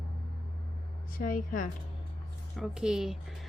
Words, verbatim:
ใช่ค่ะโอเค